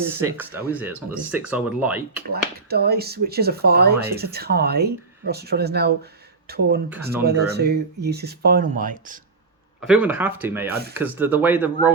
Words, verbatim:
six though, is it? It's not the six I would like. Black dice, which is a five, five. So it's a tie. Rossitron is now torn as to whether to use his final might. I think I'm going to have to, mate, because the, the way the roll